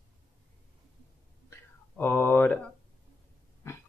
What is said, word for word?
और